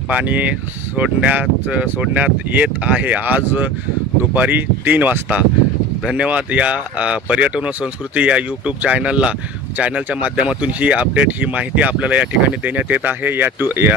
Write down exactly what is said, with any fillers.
पाणी सोडण्यात सोडण्यात येत आहे आज दुपारी तीन वाजता। धन्यवाद या पर्यटन व संस्कृती या यूट्यूब चॅनलला चॅनलच्या माध्यमातून ही अपडेट ही माहिती आपल्याला या ठिकाणी देण्यात येत आहे। या टू या